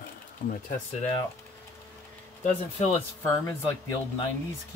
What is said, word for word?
I'm going to test it out. Doesn't feel as firm as like the old nineties